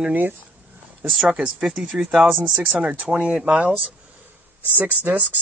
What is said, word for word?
underneath. This truck has fifty-three thousand six hundred twenty-eight miles, six discs.